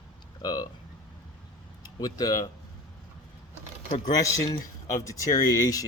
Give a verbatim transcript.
uh, with the progression of deterioration